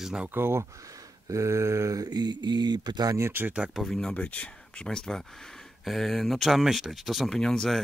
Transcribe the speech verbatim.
naokoło yy, i pytanie, czy tak powinno być. Proszę Państwa, yy, no trzeba myśleć. To są pieniądze